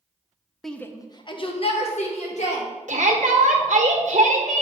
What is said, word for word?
Leaving, and you'll never see me again. Ten dollars? Are you kidding me?